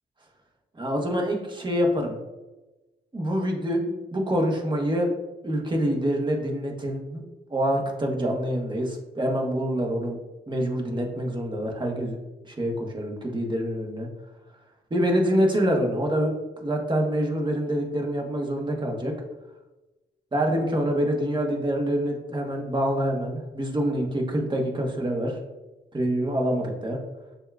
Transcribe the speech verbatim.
Ya o zaman ilk şey yaparım. Bu video, bu konuşmayı ülke liderine dinletin. O an tabii canlı yayındayız. Hemen bulurlar onu. Mecbur dinletmek zorundalar. Herkes şeye koşar ülke liderinin önüne. Bir beni dinletirler onu. O da zaten mecbur benim dediklerimi yapmak zorunda kalacak. Derdim ki ona beni dünya liderlerini hemen bağla hemen. Bizde linki kırk dakika süre var. Premium alamadık da.